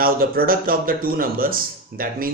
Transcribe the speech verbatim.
Now the product of the two numbers, that means